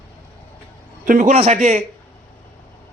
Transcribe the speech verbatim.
तुम्ही कोणासाठी आहे?